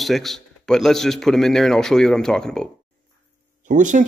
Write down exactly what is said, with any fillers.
six, but let's just put them in there and I'll show you what I'm talking about. So we're simply